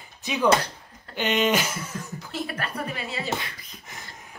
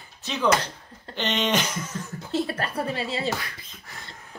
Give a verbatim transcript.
Chicos, eh... Puñetazo te metía yo.